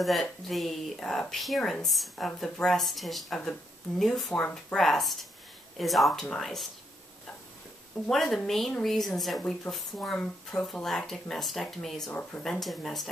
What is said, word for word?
that the uh, appearance of the breast of the new formed breast is optimized. One of the main reasons that we perform prophylactic mastectomies or preventive mastectomies